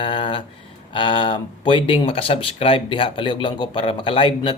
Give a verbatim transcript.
uh, pwedeng makasubscribe diha, paliog lang ko para maka-live na